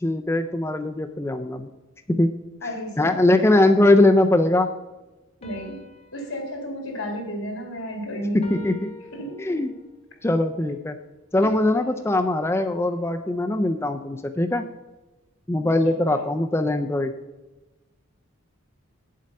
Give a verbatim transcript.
ठीक है, तुम्हारे लिए गिफ्ट ले आऊंगा मैं। लेकिन एंड्रॉइड लेना पड़ेगा। नहीं, उससे अच्छा तो मुझे गाली दे देना, मैं एंड्रॉइड। चलो ठीक है, चलो मुझे ना कुछ काम आ रहा है और बाकी मैं ना मिलता हूँ तुमसे, ठीक है? मोबाइल लेकर आता हूँ मैं पहले एंड्रॉइड।